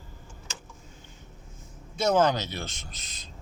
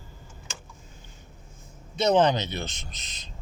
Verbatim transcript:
Devam ediyorsunuz.